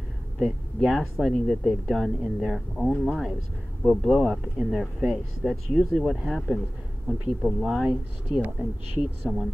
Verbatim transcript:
The gaslighting that they've done in their own lives will blow up in their face. That's usually what happens when people lie, steal, and cheat someone